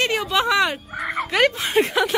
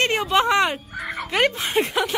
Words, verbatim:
video, Bahar. Very